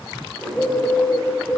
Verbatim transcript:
(no speech)